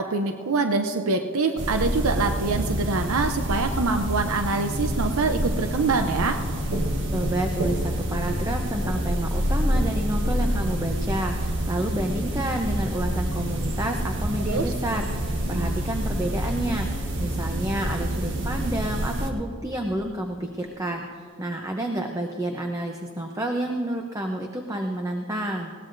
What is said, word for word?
opini kuat dan subjektif, ada juga latihan sederhana supaya kemampuan analisis novel ikut berkembang ya. Coba tulis satu paragraf tentang tema utama dari novel yang kamu baca, lalu bandingkan dengan ulasan komunitas atau media besar. Perhatikan perbedaannya, misalnya ada sudut pandang atau bukti yang belum kamu pikirkan. Nah, ada nggak bagian analisis novel yang menurut kamu itu paling menantang?